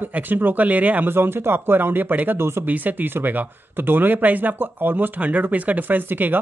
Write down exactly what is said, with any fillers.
Action pro का ले रहे हैं अमेजॉन से तो आपको अराउंड ये पड़ेगा दो सौ बीस से तीस रुपए का। तो दोनों के प्राइस में आपको ऑलमोस्ट हंड्रेड रुपीज का डिफरेंस दिखेगा।